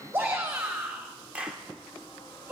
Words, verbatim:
(no speech)